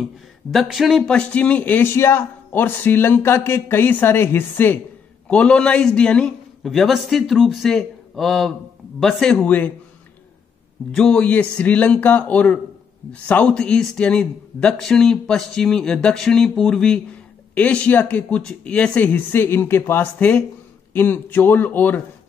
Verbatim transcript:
दक्षिणी पश्चिमी एशिया और श्रीलंका के कई सारे हिस्से कोलोनाइज्ड यानी व्यवस्थित रूप से बसे हुए, जो ये श्रीलंका और साउथ ईस्ट यानी दक्षिणी पश्चिमी दक्षिणी पूर्वी एशिया के कुछ ऐसे हिस्से इनके पास थे इन चोल और